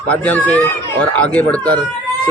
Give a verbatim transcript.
माध्यम से और आगे बढ़कर